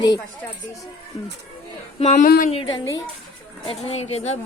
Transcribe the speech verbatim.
మా అమ్మమ్మని చూడండి ఎట్లా కింద